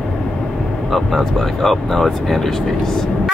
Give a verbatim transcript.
Oh, now it's black. Oh, now it's Anders' face.